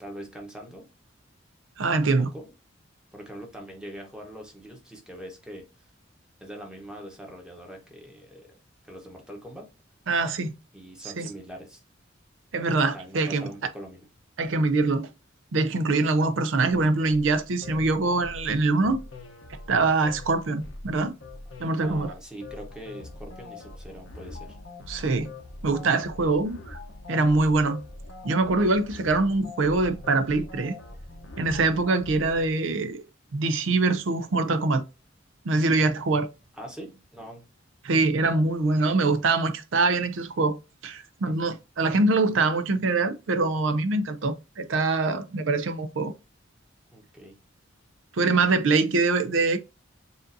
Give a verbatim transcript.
tal vez cansando. Ah, entiendo. Poco. Por ejemplo, también llegué a jugar los Injustice, que ves que es de la misma desarrolladora que, que los de Mortal Kombat. Ah, sí. Y son sí. similares. Es verdad. O sea, hay, que, un poco lo mismo. Hay que admitirlo. De hecho, incluyeron algunos personajes. Por ejemplo, en Injustice, si no me equivoco, en el, en el uno estaba Scorpion, ¿verdad? De Mortal Kombat. Ah, sí, creo que Scorpion y Sub-Zero puede ser. Sí. Me gustaba ese juego. Era muy bueno. Yo me acuerdo igual que sacaron un juego de, para Play tres en esa época que era de D C versus Mortal Kombat. No sé si lo llegaste a jugar. Ah, sí, no. Sí, era muy bueno, me gustaba mucho, estaba bien hecho ese juego. No, no, a la gente no le gustaba mucho en general, pero a mí me encantó. Está, me pareció un buen juego. Ok. ¿Tú eres más de Play que de, de